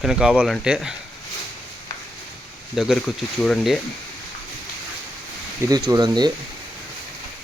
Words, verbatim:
కానీ కావాలంటే దగ్గరకు వచ్చి చూడండి. ఇది చూడండి,